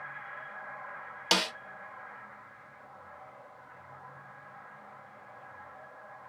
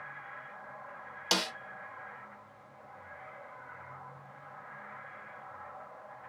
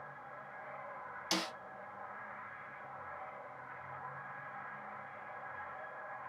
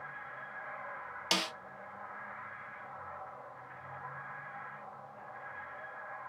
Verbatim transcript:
(no speech)